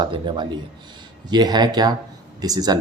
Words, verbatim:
देने वाली है। ये है क्या? This is a